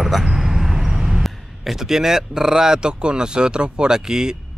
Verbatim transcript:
¿verdad? Esto tiene ratos con nosotros por aquí